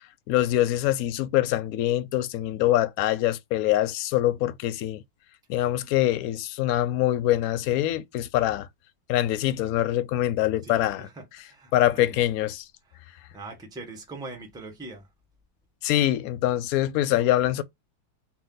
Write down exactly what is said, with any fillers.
Los dioses así súper sangrientos, teniendo batallas, peleas solo porque sí. Digamos que es una muy buena serie, pues para grandecitos, no es recomendable Sí. para, para pequeños. Ah, qué chévere, es como de mitología. Sí, entonces pues ahí hablan